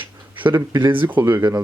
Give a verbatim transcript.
Şöyle bir bilezik oluyor genelde.